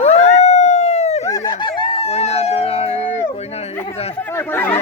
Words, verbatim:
কইনা দৰা এই কইনা হেৰি